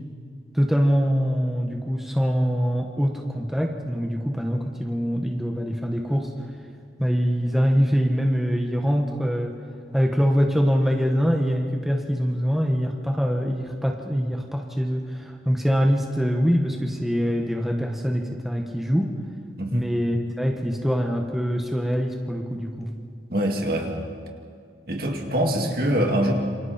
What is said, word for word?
Totalement, du coup, sans autre contact. Donc du coup, par exemple, quand ils vont ils doivent aller faire des courses, bah, ils arrivent et même, heu, ils rentrent, heu, avec leur voiture dans le magasin et ils récupèrent ce qu'ils ont besoin et ils repart heu, ils repartent ils repartent chez eux. Donc c'est réaliste, heu, oui, parce que c'est des vraies personnes et cetera qui jouent, Mmh mh. mais c'est vrai que l'histoire est un peu surréaliste pour le coup, du coup. Ouais, c'est vrai. Et toi, tu penses, est-ce que, heu, un jour